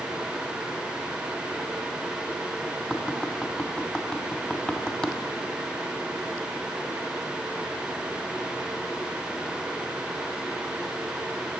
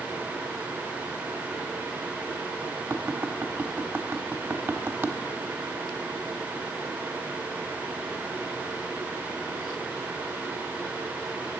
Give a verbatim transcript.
(no speech)